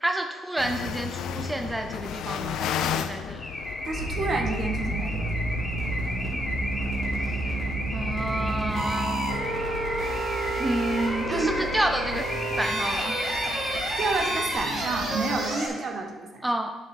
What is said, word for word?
他是突然之间出现在这个地方吗？还是在这里？他是突然之间出现在这里。嗯，他是不是掉到那个伞上了？掉到这个伞上，没有，他没有掉到这个伞上。哦。